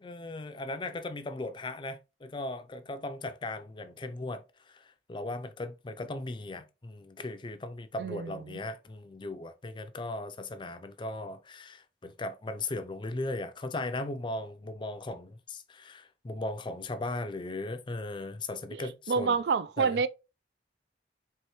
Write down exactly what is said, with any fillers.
เอออันนั้นน่ะก็จะมีตำรวจพระนะแล้วก็ก็ก็ต้องจัดการอย่างเข้มงวดเราว่ามันก็มันก็ต้องมีอ่ะอืมคือคือต้องมีอืตำรวจเหล่านี้มอืมอยู่อ่ะไม่งั้นก็ศาสนามันก็เหมือนกับมันเสื่อมลงเรื่อยๆอ่ะเข้าใจนะมุมมองมุมมองของมุมมองของชาวบ้านหรือเออศาสนิกชนมุมมองของคแต่ นใน